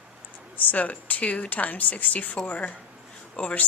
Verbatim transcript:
So two times sixty-four over